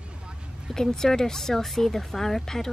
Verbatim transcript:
You can sort of still see the flower petals.